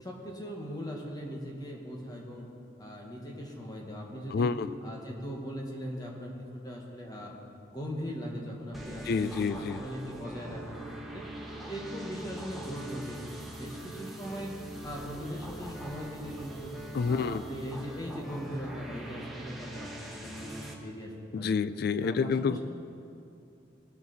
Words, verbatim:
সবকিছুর মূল আসলে নিজেকে বোঝা এবং আ নিজেকে সময় দেওয়া। আপনি যদি হুম, আ যেহেতু বলেছিলেন যে আপনার কিছুটা আসলে আ গম্ভীর লাগে যখন আপনি জি, আসলে জি, জি। ভারসাম্যটা বজায় রাখার ক্ষেত্রে। একটু বিষয় আসলে গুরুত্বপূর্ণ। কিছু, কিছু সময় আ নিজের সাথে সময় দিলে কিন্তু আ হুম, আপনি এই যে, এই যে গম্ভীরতা বা এই যে আসলে ব্যাপারটা আপনার থেকে বেরিয়ে আসতে পারে। জি, জি। আ এটা কিন্তু পাশাপাশি